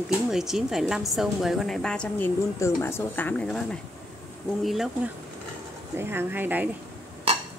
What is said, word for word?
Kính mười chín phẩy năm sâu mười, con này ba trăm nghìn đun từ mã số tám này các bác này. Vùng inox nhá. Đây hàng hai đáy này.